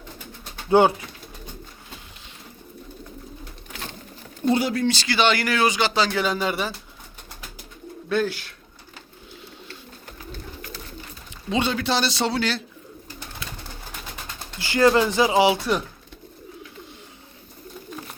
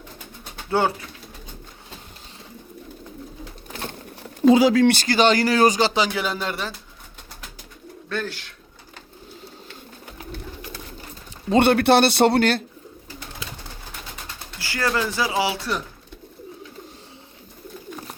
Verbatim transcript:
dört. Burada bir miski daha yine Yozgat'tan gelenlerden. beş. Burada bir tane sabuni. Dişiye benzer altı.